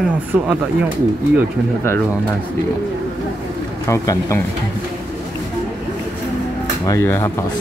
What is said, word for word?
用塑料袋用五一二圈车在肉汤蛋使用，超感动。我还以为他跑。